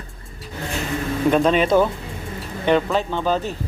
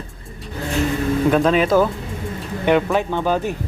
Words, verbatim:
Ang ganda na ito, oh. Air flight mga buddy.